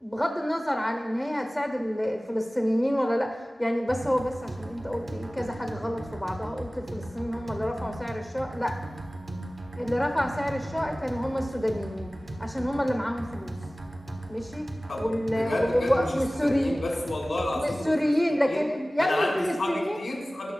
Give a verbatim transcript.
بغض النظر عن ان هي هتساعد الفلسطينيين ولا لا يعني، بس هو بس عشان انت قلت ايه كذا حاجه غلط في بعضها. قلت الفلسطينيين هم اللي رفعوا سعر الشقق، لا اللي رفع سعر الشقق كانوا هم السودانيين عشان هم اللي معاهم فلوس ماشي، والسوريين بس والله العظيم والسوريين، لكن يعني الفلسطينيين